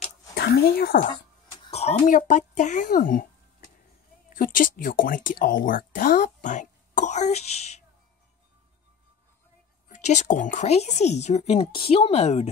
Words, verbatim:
Come here. Calm your butt down. You just, you're going to get all worked up. My gosh. You're just going crazy. You're in kill mode.